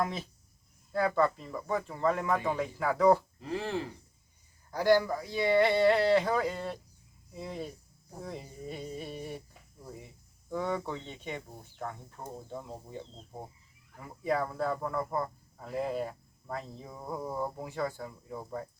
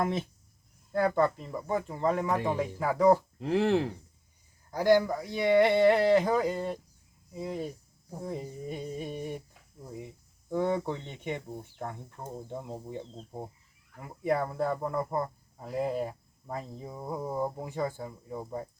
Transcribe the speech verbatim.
มีเออปะปิงบ่จุ่มว่าเลยมาตรงเลยหน้าโดอืมอะเดมเย่เฮ้ยเอ้ยเอ้ยเอ้ยเออกูลิเคบูกังฮิโพดมบุยะกูโพยามันดาบนอพออะไรไม่อยู่บงชอสมโรบ